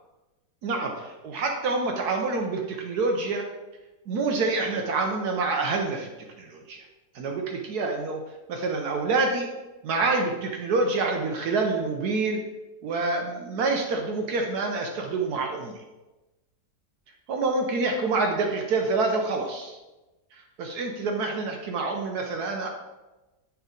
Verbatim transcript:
نعم، وحتى هم تعاملهم بالتكنولوجيا مو زي إحنا تعاملنا مع أهلنا في التكنولوجيا. أنا قُلت لِك إياها إنه مثلًا أولادي معاي بالتكنولوجيا يعني من خلال الموبيل، وما يستخدموه كيف ما أنا أستخدمه مع أمي. هم ممكن يحكوا معك دقيقتين ثلاثة وخلاص، بس أنتِ لمّا إحنا نحكي مع أمي مثلًا أنا